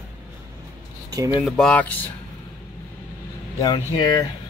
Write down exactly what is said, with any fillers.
Came in the box down here.